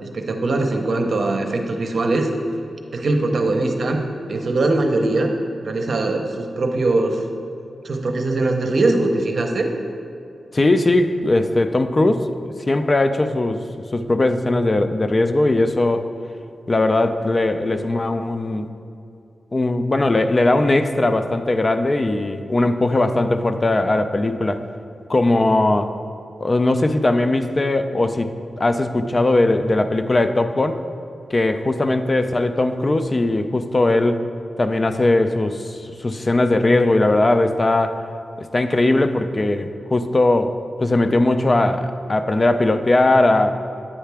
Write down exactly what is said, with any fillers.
espectaculares en cuanto a efectos visuales es que el protagonista, en su gran mayoría, realiza sus propios sus propias escenas de riesgo, ¿te fijaste? Sí, sí, este, Tom Cruise siempre ha hecho sus, sus propias escenas de, de riesgo y eso, la verdad, le, le suma un, un bueno, le, le da un extra bastante grande y un empuje bastante fuerte a, a la película. Como, no sé si también viste o si has escuchado de, de la película de Top Gun, que justamente sale Tom Cruise y justo él también hace sus, sus escenas de riesgo y la verdad está, está increíble porque justo pues, se metió mucho a, a aprender a pilotear, a